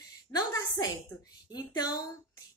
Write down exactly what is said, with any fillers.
não dá certo. Então,